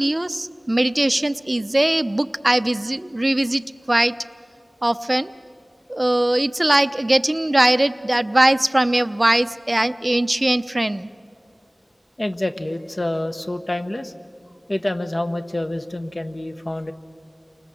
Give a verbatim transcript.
Years, Meditations is a book I visit, revisit quite often. Uh, it's like getting direct advice from a wise and ancient friend. Exactly, it's uh, so timeless. It amazes how much uh, wisdom can be found